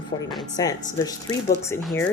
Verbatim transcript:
forty-nine cents. So there's three books in here.